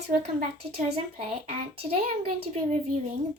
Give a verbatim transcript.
Welcome back to Toys and Play, and today I'm going to be reviewing